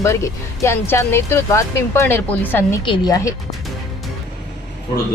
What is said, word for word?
बर्गे यांच्या नेतृत्वात पिंपळनेर पोलिसांनी केली आहे।